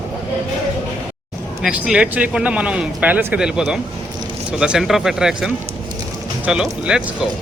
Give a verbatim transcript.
Next late చేయకుండా మనం ప్యాలెస్కి వెళ్ళిపోదాం. So the centre of attraction. చలో లెట్స్ గో.